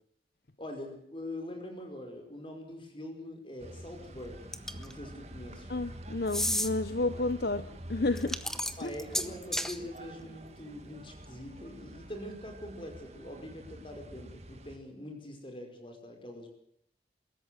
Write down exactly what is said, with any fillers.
Olha, uh, lembrei-me agora, o nome do filme é Saltburn, não sei se tu conheces. Ah, não, mas vou apontar. Ah, é aquilo é uma coisa mesmo muito, muito esquisita e, e também um bocado complexa, que obriga-te a estar atento, porque tem muitos easter eggs, lá está, aquelas